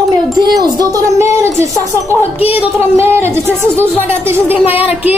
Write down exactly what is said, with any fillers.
Oh, meu Deus, doutora Meredith, tá, socorro aqui, doutora Meredith. Essas duas lagartixas desmaiaram aqui.